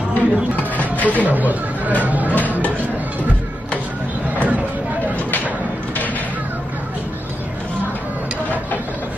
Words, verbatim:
소주 나온 거야.